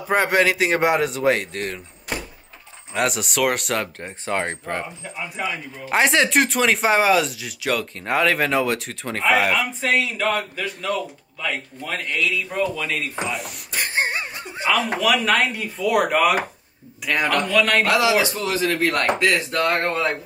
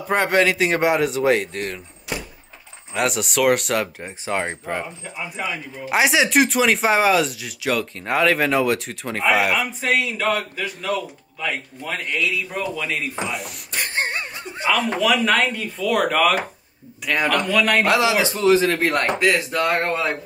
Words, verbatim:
Prep anything about his weight, dude. That's a sore subject. Sorry, Prep. Bro, I'm, t I'm telling you, bro. I said two twenty-five. I was just joking. I don't even know what two twenty-five. I'm saying, dog, there's no, like, one eighty, bro. one eighty-five. I'm one ninety-four, dog. Damn, dog. I'm one ninety-four. I thought this fool was going to be like this, dog. I was like...